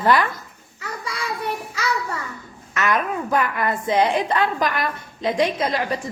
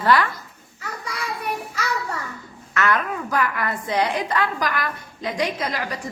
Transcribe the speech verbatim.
أربعة زائد أربعة. أربعة زائد أربعة. لديك لعبة